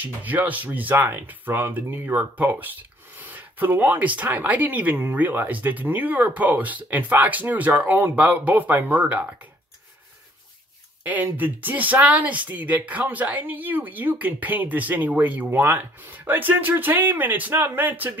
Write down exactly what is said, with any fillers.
She just resigned from the New York Post. For the longest time, I didn't even realize that the New York Post and Fox News are owned by, both by Murdoch. And the dishonesty that comes out, and you, you can paint this any way you want. It's entertainment. It's not meant to be